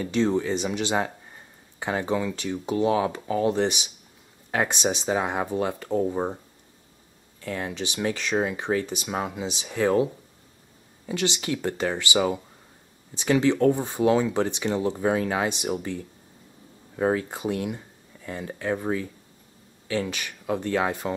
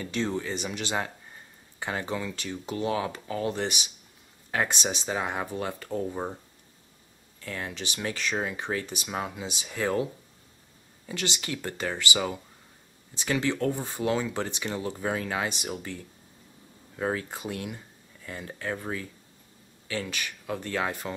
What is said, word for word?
do is I'm just at kind of going to glob all this excess that I have left over and just make sure and create this mountainous hill and just keep it there. So it's going to be overflowing, but it's going to look very nice. It'll be very clean, and every inch of the iPhone